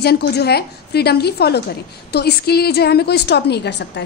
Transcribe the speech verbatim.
Vision को जो है फ्रीडमली फॉलो करें। तो इसके लिए जो है हमें कोई स्टॉप नहीं कर सकता है।